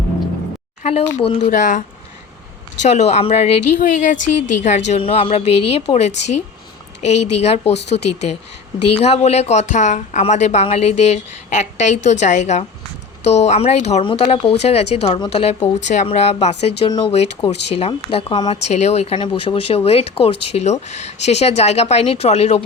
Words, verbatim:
Hello বন্ধুরা, চলো আমরা রেডি হয়ে গেছি দীঘার জন্য। আমরা বেরিয়ে পড়েছি এই দীঘার প্রস্তুতিতে। দীঘা বলে কথা, আমাদের বাঙালিদের একটাই তো জায়গা। তো আমরা এই ধর্মতলা পৌঁছে গেছি। ধর্মতলায় পৌঁছে আমরা বাসের জন্য ওয়েট করছিলাম। দেখো আমার ছেলেও এখানে বসে বসে ওয়েট করছিল। শেষে আর জায়গা পাইনি, ট্রলির ওপর